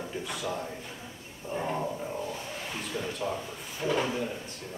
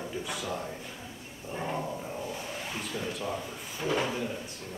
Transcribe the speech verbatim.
side. Oh no, he's going to talk for four minutes. You know.